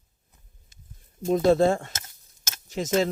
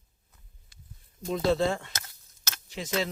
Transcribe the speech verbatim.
Burada da keser